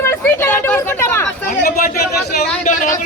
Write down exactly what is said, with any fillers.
సీట్ల